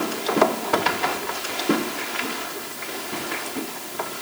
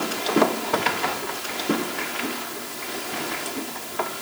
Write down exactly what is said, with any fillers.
(no speech)